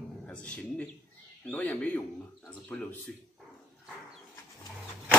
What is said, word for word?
还是新的，很多年没用了，但是不漏水。